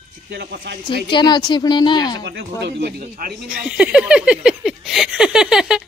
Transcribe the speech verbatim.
chicken कसा chicken अछि पुणे ना